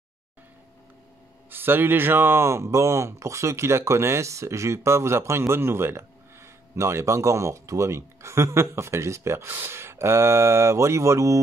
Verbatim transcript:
Salut les gens. Bon, pour ceux qui la connaissent, je vais pas vous apprendre une bonne nouvelle. Non, elle n'est pas encore morte, tout va bien. Enfin, j'espère. Euh, voilà, voilà.